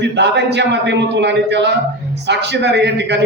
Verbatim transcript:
दादांच्या माध्यमातून आणि त्याला साक्षीदार या ठिकाणी